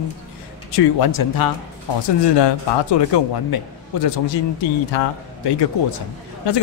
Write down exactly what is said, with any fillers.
去完成它，哦，甚至呢把它做得更完美，或者重新定义它的一个过程。